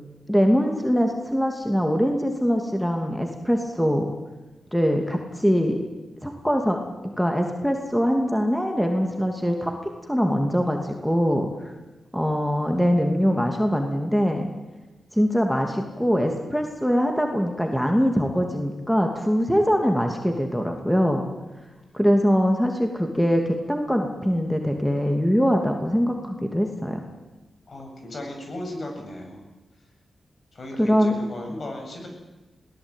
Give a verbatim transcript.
레몬 슬러시나 오렌지 슬러시랑 에스프레소를 같이 섞어서, 그러니까 에스프레소 한 잔에 레몬 슬러시를 토핑처럼 얹어가지고 어, 낸 음료 마셔봤는데 진짜 맛있고, 에스프레소에 하다 보니까 양이 적어지니까 두세 잔을 마시게 되더라고요. 그래서 사실 그게 객단가 높이는데 되게 유효하다고 생각하기도 했어요. 아, 굉장히 좋은 생각이네요. 저희도 그럼, 이제 그거 한번 시도